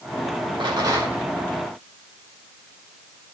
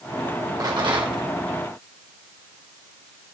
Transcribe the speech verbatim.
(no speech)